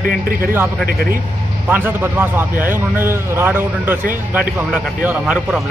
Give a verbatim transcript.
entry करी, वहाँ पे खड़ी करी, पाँच सात बदमाश वहाँ पे आए, उन्होंने राड और डंडों से गाड़ी पर हमला कर दिया और हमारे ऊपर हमला